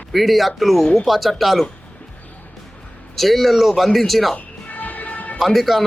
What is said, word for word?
PD యాక్టులు, ఊపా చట్టాలు, జైళ్లలో బంధించిన బందికాన